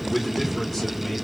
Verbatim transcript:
with the difference of me